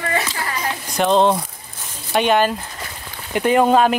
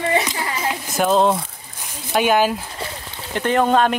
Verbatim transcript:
So, ayan. Ito yung aming